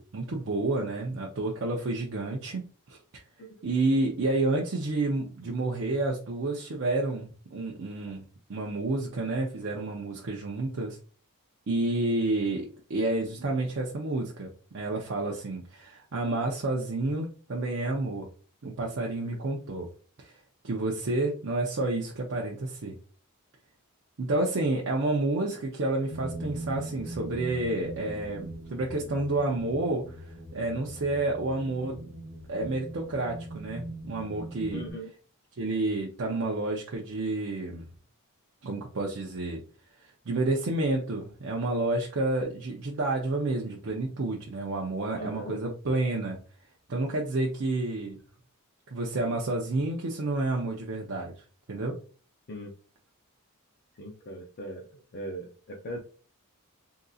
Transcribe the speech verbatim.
muito boa, né? À toa que ela foi gigante. E, e aí, antes de, de morrer, as duas tiveram um, um- uma música, né? Fizeram uma música juntas. E, e é justamente essa música. Ela fala assim: amar sozinho também é amor. Um passarinho me contou que você não é só isso que aparenta ser. Então, assim, é uma música que ela me faz pensar, assim, sobre, é, sobre a questão do amor, é, não ser o amor é, meritocrático, né? Um amor que, Uhum. que ele tá numa lógica de, como que eu posso dizer? De merecimento. É uma lógica de, de dádiva mesmo, de plenitude, né? O amor é uma Uhum. coisa plena. Então, não quer dizer que, que você amar sozinho, que isso não é amor de verdade, entendeu? Sim, sim, cara, isso é, é, é,